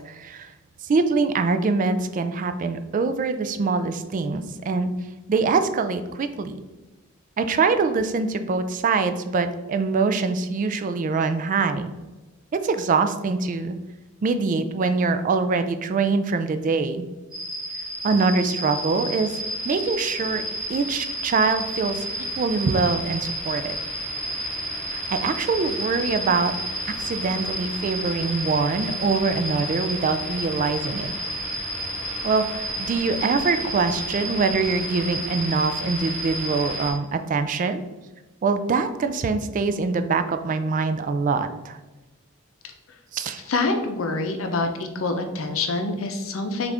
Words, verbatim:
Sibling arguments can happen over the smallest things and they escalate quickly. I try to listen to both sides, but emotions usually run high. It's exhausting to mediate when you're already drained from the day. Another struggle is making sure each child feels equally loved and supported. I actually worry about accidentally favoring one over another without realizing it. Well, do you ever question whether you're giving enough individual um, attention? Well, that concern stays in the back of my mind a lot. That worry about equal attention is something